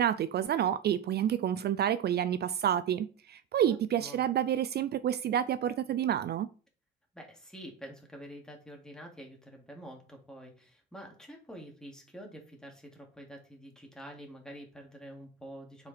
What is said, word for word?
e cosa no, e puoi anche confrontare con gli anni passati. Poi ti Ottimo. piacerebbe avere sempre questi dati a portata di mano? Beh, sì, penso che avere i dati ordinati aiuterebbe molto poi, ma c'è poi il rischio di affidarsi troppo ai dati digitali, magari perdere un po', diciamo,